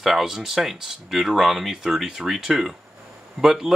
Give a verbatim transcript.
thousand saints, Deuteronomy thirty-three two. But